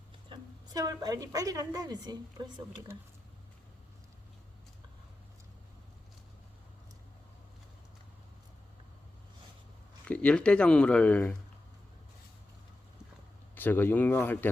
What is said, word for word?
참 세월 빨리 빨리 간다 그지? 벌써 우리가 그 열대작물을 저거 육묘할 때